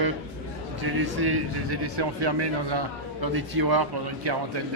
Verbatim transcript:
J'ai laissé, je les ai laissés enfermés dans, un, dans des tiroirs pendant une quarantaine d'années.